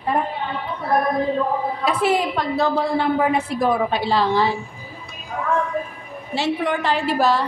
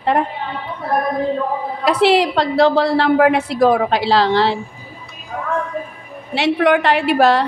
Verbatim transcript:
Tara. Kasi pag double number na siguro kailangan. Ninth floor tayo, di ba?